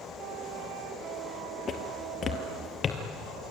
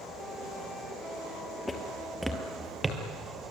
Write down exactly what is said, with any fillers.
(no speech)